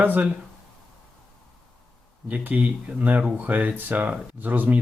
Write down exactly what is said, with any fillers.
Безель, який не рухається з розміщенням.